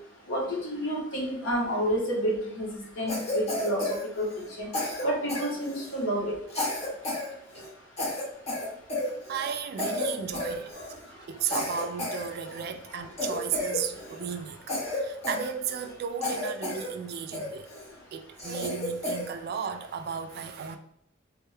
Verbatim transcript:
What did you think? I'm always a bit hesitant with philosophical fiction, but people seem to love it. I really enjoyed it. It's about uh, regret and choices we make, and it's uh, told in a really engaging way. It made me think a lot about my own